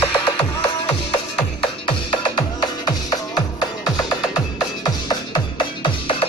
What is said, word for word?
(no speech)